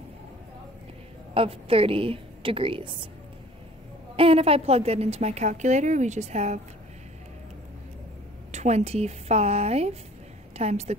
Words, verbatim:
of thirty degrees. And if I plug that into my calculator, we just have twenty-five times the